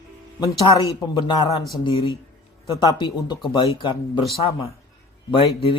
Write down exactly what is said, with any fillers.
mencari pembenaran sendiri, tetapi untuk kebaikan bersama, baik diri